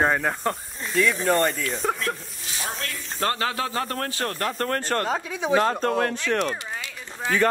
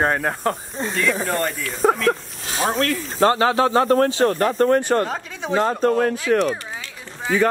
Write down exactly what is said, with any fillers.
right now. You have no idea. I mean, aren't we? Not, not, not, not the windshield. Not the windshield. Not, the windshield. Not the windshield. Oh, right? Right. You got.